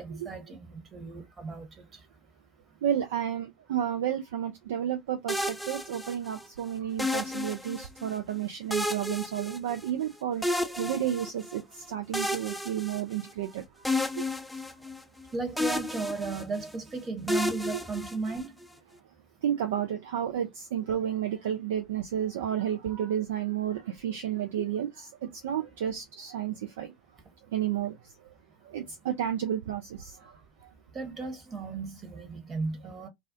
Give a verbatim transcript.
exciting to you about it? Well, I am uh, well from a developer perspective, it's opening up so many possibilities for automation and problem solving. But even for everyday users, it's starting to feel more integrated. Like what or uh, the specific examples that come to mind? Think about it, how it's improving medical diagnosis or helping to design more efficient materials. It's not just sciencify anymore. It's a tangible process. That does sound significant. Uh,